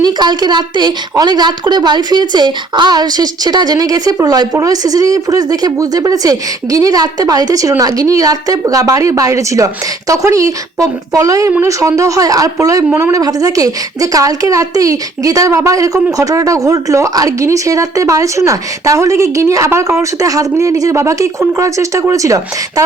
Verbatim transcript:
তিনি কালকে রাতে অনেক রাত করে বাড়ি ফিরেছে আর সেটা জেনে গেছে প্রলয়। প্রলয় সিসিটিভি ফুটেজ দেখে বুঝতে পেরেছে গিনি রাতে বাড়িতে ছিল না, গিনি রাতে বাড়ির বাইরে ছিল। তখনই প্রলয়ের মনে সন্দেহ হয় আর প্রলয় মনে মনে ভাবতে থাকে যে কালকে রাতেই গীতার বাবা এরকম ঘটনাটা ঘটলো আর গিনি সেই রাতে বাড়ি ছিল না, তাহলে কি গিনি আবার কারোর সাথে হাত মিলিয়ে নিজের বাবাকেই খুন করার চেষ্টা করেছিল।